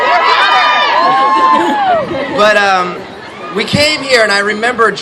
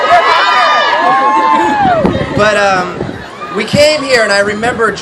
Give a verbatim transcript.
But um, we came here, and I remember